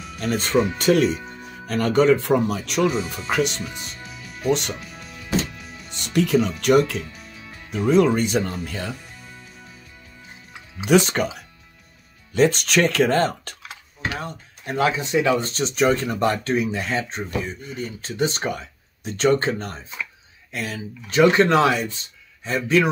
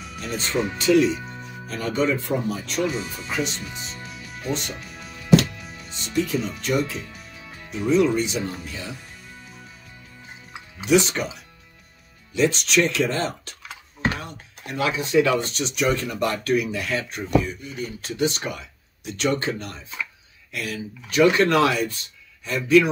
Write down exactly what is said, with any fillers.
and it's from Tilly, and I got it from my children for Christmas. Awesome. Speaking of joking, the real reason I'm here, this guy. Let's check it out. Now, and like I said, I was just joking about doing the hat review. Lead into this guy, the Joker knife. And Joker knives have been